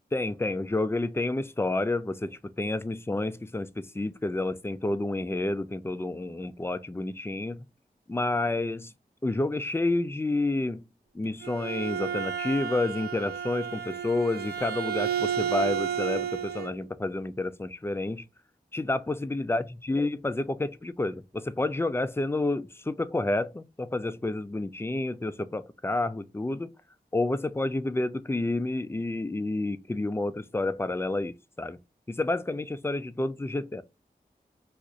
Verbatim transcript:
Tem, tem. O jogo ele tem uma história. Você tipo tem as missões que são específicas, elas têm todo um enredo, tem todo um, um plot bonitinho. Mas o jogo é cheio de missões alternativas, interações com pessoas, e cada lugar que você vai, você leva o seu personagem para fazer uma interação diferente, te dá a possibilidade de fazer qualquer tipo de coisa. Você pode jogar sendo super correto, só fazer as coisas bonitinho, ter o seu próprio carro e tudo, ou você pode viver do crime e, e criar uma outra história paralela a isso, sabe? Isso é basicamente a história de todos os G T A.